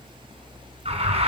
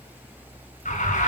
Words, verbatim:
(no speech)